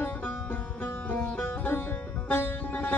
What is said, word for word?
(no speech)